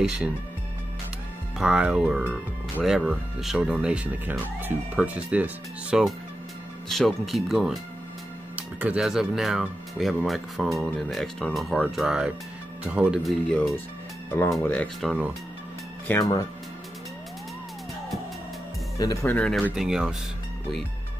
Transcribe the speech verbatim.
pile or whatever, the show donation account, to purchase this so the show can keep going. Because as of now, we have a microphone and an external hard drive to hold the videos, along with an external camera and the printer and everything else. We